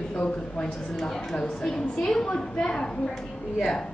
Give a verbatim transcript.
The focal point is a lot closer. You can see it much better. Yeah.